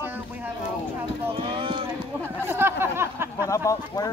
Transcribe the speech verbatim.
We have, we have about ten. But about where?